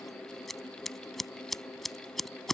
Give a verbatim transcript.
(no speech)